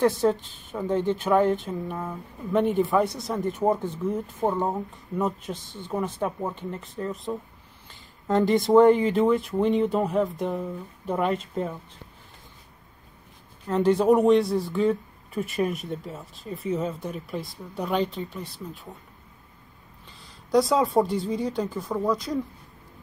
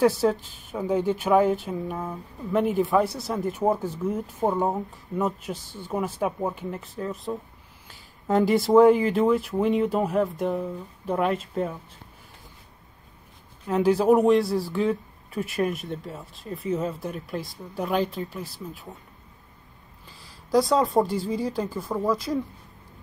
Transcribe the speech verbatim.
test it and I did try it in uh, many devices, and it works good for long, not just it's gonna stop working next day or so. And this way you do it when you don't have the the right belt, and it's always is good to change the belt if you have the replacement, the right replacement one. That's all for this video. Thank you for watching.